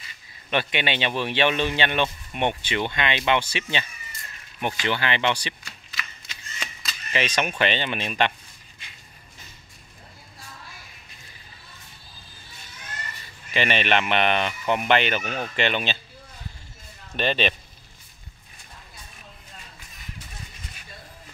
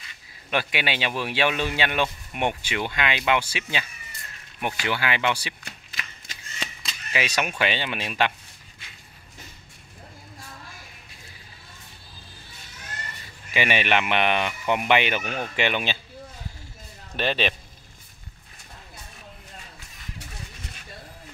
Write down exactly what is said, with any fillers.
Rồi cây này nhà vườn giao lưu nhanh luôn, một triệu hai bao ship nha. một triệu hai bao ship. Cây sống khỏe nha, mình yên tâm. Cây này làm uh, form bay rồi cũng ok luôn nha. Đế đẹp.